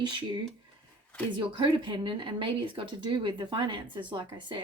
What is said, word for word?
issue is you're codependent, and maybe it's got to do with the finances, like I said.